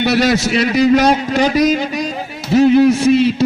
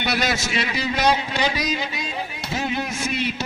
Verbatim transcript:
Brothers L D Block thirteen, U U C